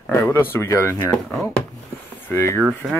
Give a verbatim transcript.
All right, what else do we got in here? Oh, figure fan.